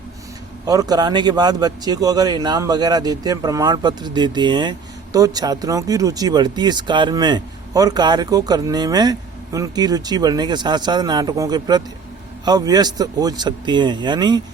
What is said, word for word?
और कराने के बाद बच्चे को अगर इनाम वगैरह देते हैं, प्रमाण पत्र देते हैं, तो छात्रों की रुचि बढ़ती है इस कार्य में और कार्य को करने में उनकी रुचि बढ़ने के साथ साथ नाटकों के प्रति अव्यस्त हो सकती है। यानी